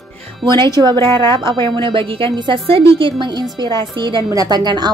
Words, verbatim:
Bunda coba berharap apa yang Bunda bagikan bisa sedikit menginspirasi dan mendatangkan